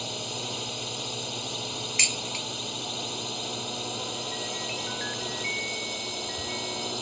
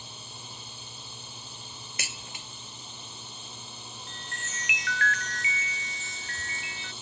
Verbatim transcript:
(no speech)